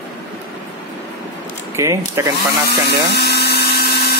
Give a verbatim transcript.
Oke, kita akan panaskan ya.